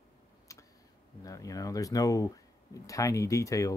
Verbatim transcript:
No, you know, there's no tiny details.